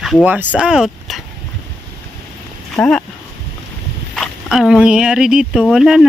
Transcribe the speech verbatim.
Was out. Ta. Ano mangyayari dito? Wala na.